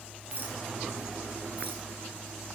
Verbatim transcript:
(no speech)